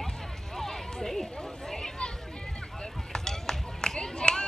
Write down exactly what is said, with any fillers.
Good job.